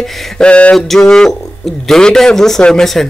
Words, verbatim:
जो डेट है वो फॉर्मेशन